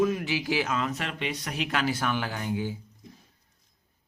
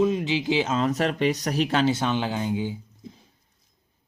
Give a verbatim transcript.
जी के आंसर पे सही का निशान लगाएंगे।